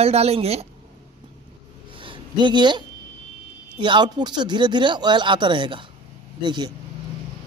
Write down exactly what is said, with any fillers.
Oil डालेंगे, देखिए ये आउटपुट से धीरे धीरे ऑयल आता रहेगा। देखिए